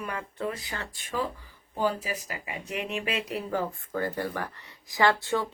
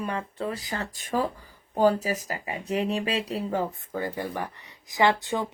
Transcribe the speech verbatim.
মাত্র সাতশো পঞ্চাশ টাকা। যে নেবে এটা ইনবক্স করে ফেলবা। সাতশো